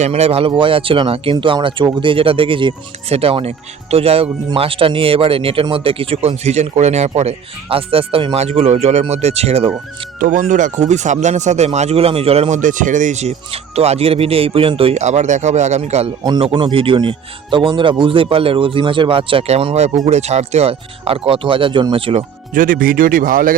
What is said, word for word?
ক্যামেরায় ভালো বোঝা যাচ্ছিল না, কিন্তু আমরা চোখ দিয়ে যেটা দেখেছি সেটা অনেক। তো যাই হোক, মাছটা নিয়ে এবারে নেটের মধ্যে কিছুক্ষণ সিজন করে নেওয়ার পরে আস্তে আস্তে আমি মাছগুলো জলের মধ্যে ছেড়ে দেবো। তো বন্ধুরা, খুবই সাবধানের সাথে মাছগুলো আমি জলের মধ্যে ছেড়ে দিয়েছি। তো আজকের ভিডিও এই পর্যন্তই, আবার দেখা হবে আগামীকাল অন্য কোনো ভিডিও নিয়ে। তো বন্ধুরা, বুঝতেই পারলে রোজি মাছের বাচ্চা কেমনভাবে পুকুরে ছাড়তে হয় আর কত হাজার জন্মেছিল। যদি ভিডিওটি ভালো লাগে